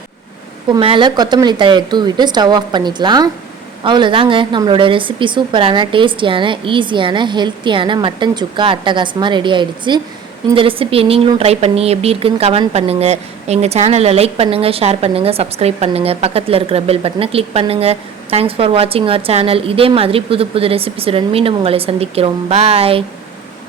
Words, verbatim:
இப்போ மேலே கொத்தமல்லி தழையை தூவிட்டு ஸ்டவ் ஆஃப் பண்ணிக்கலாம். அவ்வளோதாங்க, நம்மளோட ரெசிபி சூப்பரான டேஸ்டியான ஈஸியான ஹெல்த்தியான மட்டன் சுக்கா அட்டகாசமாக ரெடி ஆகிடுச்சு. இந்த ரெசிபியை நீங்களும் ட்ரை பண்ணி எப்படி இருக்குன்னு கமெண்ட் பண்ணுங்கள். எங்கள் சேனலை லைக் பண்ணுங்கள், ஷேர் பண்ணுங்கள், சப்ஸ்கிரைப் பண்ணுங்கள், பக்கத்தில் இருக்கிற பெல் பட்டனை கிளிக் பண்ணுங்கள். தேங்க்ஸ் ஃபார் வாட்சிங் அவர் சேனல். இதே மாதிரி புது புது ரெசிபிஸுடன் மீண்டும் உங்களை சந்திக்கிறோம். பாய்.